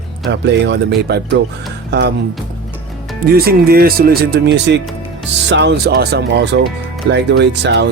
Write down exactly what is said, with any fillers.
uh, playing on the Mate five Pro. Um, using this to listen to music sounds awesome also, like the way it sounds.